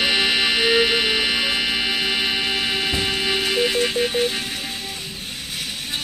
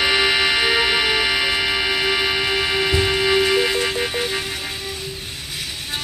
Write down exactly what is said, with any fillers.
(no speech)